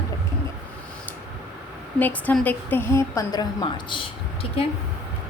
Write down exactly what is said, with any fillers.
रखेंगे। नेक्स्ट हम देखते हैं पंद्रह मार्च, ठीक है।